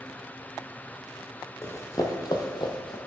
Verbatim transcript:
(no speech)